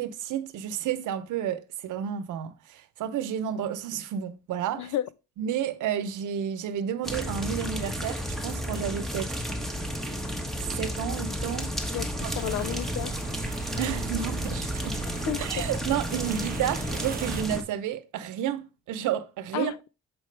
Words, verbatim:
Pepsite, je sais, c'est un peu, heu, c'est vraiment enfin, c'est un peu gênant dans le sens où bon, voilà, mais heu, j'ai j'avais demandé un nouvel anniversaire, je pense quand j'avais peut-être sept ans, huit ans. Donc tu préfères un harmonica? Non, une guitare, sauf que je ne savais rien, genre rien. Ah!